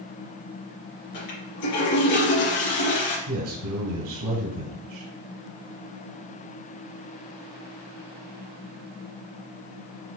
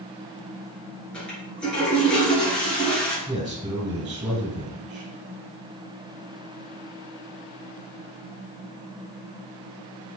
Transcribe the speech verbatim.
Yes, Bill is slow to finish.